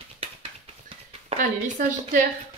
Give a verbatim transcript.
Allez, les Sagittaires,